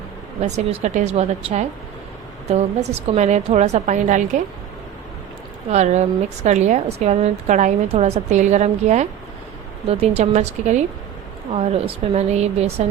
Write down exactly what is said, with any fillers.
वैसे भी उसका टेस्ट बहुत अच्छा है। तो बस इसको मैंने थोड़ा सा पानी डाल के और मिक्स कर लिया है। उसके बाद मैंने कढ़ाई में थोड़ा सा तेल गरम किया है, दो तीन चम्मच के करीब, और उसमें मैंने ये बेसन